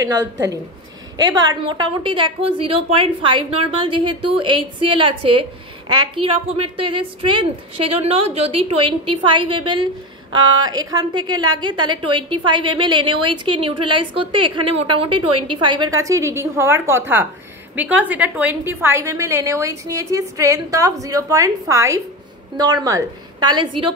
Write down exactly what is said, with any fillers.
ফেনলফথ্যালিন। এবার মোটামুটি দেখো জিরো পয়েন্ট ফাইভ নর্মাল যেহেতু এইচসিএল আছে, একই রকমের তো এদের স্ট্রেংথ, সেজন্য যদি টোয়েন্টি ফাইভ এমএল এখান থেকে লাগে তাহলে টোয়েন্টি ফাইভ এমএল এনএওএইচকে নিউট্রালাইজ করতে এখানে মোটামুটি টোয়েন্টি ফাইভের কাছেই রিডিং হওয়ার কথা, বিকজ এটা টোয়েন্টি ফাইভ এমএল এনএওএইচ নিয়েছি, strength of zero point five normal, তাহলে জিরো